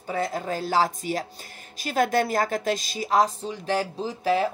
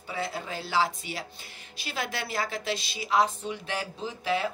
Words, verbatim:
spre relație. Și vedem, iată și asul de bâte,